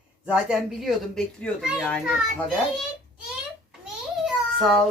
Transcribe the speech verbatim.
Zaten biliyordum, bekliyordum yani haber. Sağ ol.